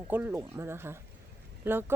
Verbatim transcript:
ก้นหลุมนะคะแล้วก็